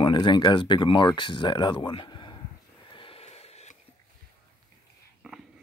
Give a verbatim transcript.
one. It ain't got as big of marks as that other one.